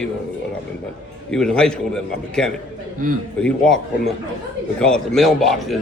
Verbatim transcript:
What happened, but he was in high school then, a mechanic. Mm. But he walked from the, we call it the mailboxes,